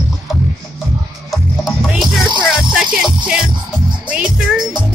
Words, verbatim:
Wager for a second chance wager.